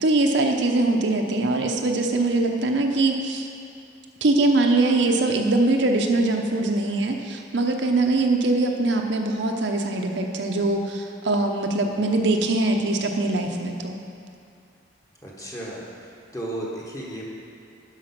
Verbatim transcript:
तो ये सारी चीज़ें होती रहती हैं और इस वजह से मुझे लगता है ना कि ठीक है, मान लिया ये सब एकदम भी ट्रेडिशनल जंक फूड्स नहीं है, मगर कहीं न कहीं इनके भी अपने आप में बहुत सारे साइड इफ़ेक्ट्स हैं जो अ, मतलब मैंने देखे हैं एटलीस्ट अपनी लाइफ में तो। अच्छा, तो देखिए ये